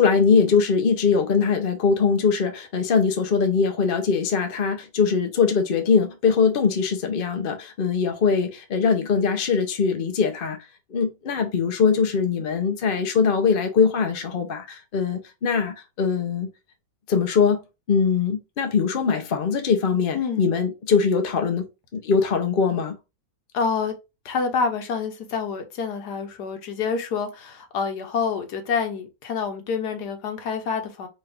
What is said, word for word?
后来你也就是一直有跟他也在沟通，就是嗯，像你所说的，你也会了解一下他就是做这个决定背后的动机是怎么样的，嗯，也会呃让你更加试着去理解他。嗯，那比如说就是你们在说到未来规划的时候吧，嗯，那嗯，怎么说？嗯，那比如说买房子这方面，你嗯。们就是有讨论的有讨论过吗？呃，他的爸爸上一次在我见到他的时候直接说，呃，以后我就在你看到我们对面那个刚开发的房